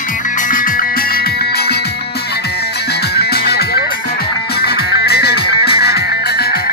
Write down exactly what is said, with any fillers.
(no speech)